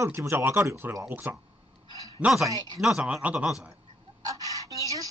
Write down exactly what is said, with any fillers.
う気持ちはわかるよ、それは奥さん。何歳、はい、何歳、あんた何歳？あ、にじゅっ